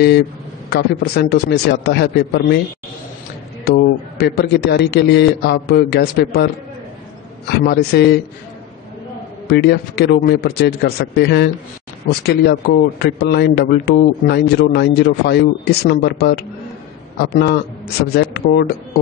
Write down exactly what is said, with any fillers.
काफ़ी परसेंट उसमें से आता है पेपर में। तो पेपर की तैयारी के लिए आप गैस पेपर हमारे से पीडीएफ के रूप में परचेज कर सकते हैं। उसके लिए आपको triple nine double two nine zero nine zero five इस नंबर पर अपना सब्जेक्ट कोड